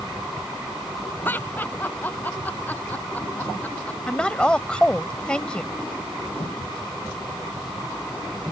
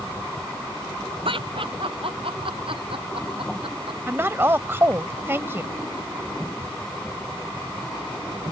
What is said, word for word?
I'm not at all cold, thank you.